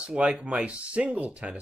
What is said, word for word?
like my single tennis